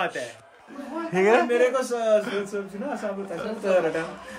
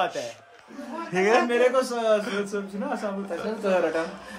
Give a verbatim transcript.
बात है, ठीक है। मेरे को सुना साबुत